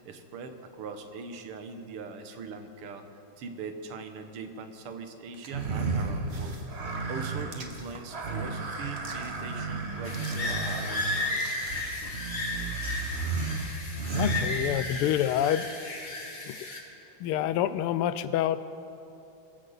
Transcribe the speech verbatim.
spread across Asia, India, Sri Lanka, Tibet, China, Japan, Southeast Asia, and around the world. Also influenced philosophy, meditation, Buddhism, and more. Okay, yeah, the Buddha. I, yeah, I don't know much about